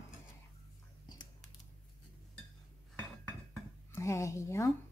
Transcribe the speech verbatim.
ها هي